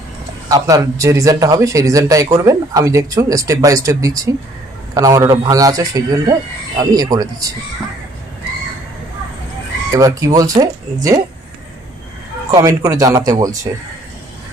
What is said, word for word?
আপনার যে রেজাল্টটা হবে সেই রেজাল্টটা এ করবেন। আমি দেখছুন স্টেপ বাই স্টেপ দিচ্ছি, কারণ আমার ওটা ভাঙা আছে সেই জন্য আমি এ করে দিচ্ছি। এবার কি বলছে যে কমেন্ট করে জানাতে বলছে।